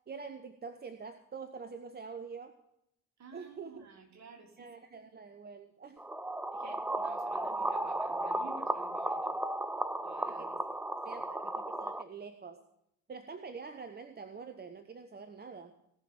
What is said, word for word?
Y ahora en TikTok, si entras, todos están haciendo ese audio. Ah, claro, sí. Me da ganas de verla de vuelta. Es que, no, Samantha es muy capaz, para mí es mi personaje favorito. Sí, el mejor personaje lejos. Pero están peleadas realmente a muerte, no quieren saber nada.